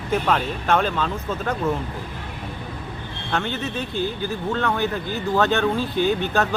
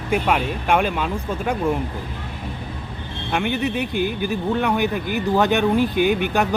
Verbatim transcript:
করতে পারে তাহলে মানুষ কতটা গ্রহণ করবে। আমি যদি দেখি, যদি ভুল না হয়ে থাকি, দু হাজার উনিশে বিকাশ